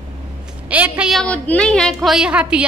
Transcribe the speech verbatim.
एक नहीं है कोई हाथी